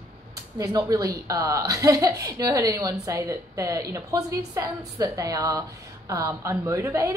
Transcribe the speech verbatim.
there's not really, uh, never heard anyone say that they're in a positive sense, that they are um, unmotivated.